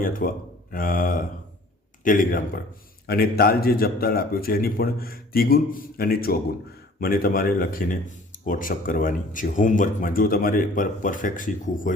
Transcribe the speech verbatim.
અથવા ટેલિગ્રામ પર. અને તાલ જે જપતાલ આપ્યો છે એની પણ ત્રિગુણ અને ચોગુણ મને તમારે લખીને વોટ્સઅપ કરવાની છે હોમવર્કમાં. જો તમારે પર પરફેક્ટ શીખવું હોય